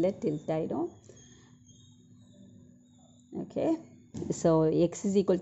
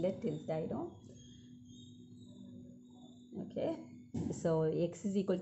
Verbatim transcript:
tilt ஆயிடும். Okay, so x is equal